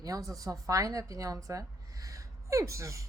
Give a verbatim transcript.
Pieniądze są fajne, pieniądze. No i przecież